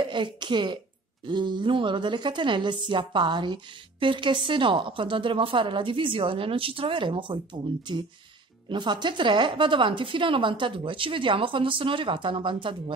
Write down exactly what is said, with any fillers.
è che il numero delle catenelle sia pari, perché se no quando andremo a fare la divisione non ci troveremo coi punti. Ne ho fatte tre, vado avanti fino a novantadue, ci vediamo quando sono arrivata a novantadue.